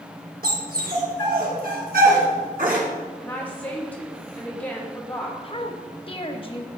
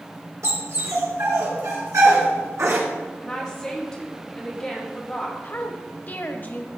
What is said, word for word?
And I saved you, and again forgot. How dare you?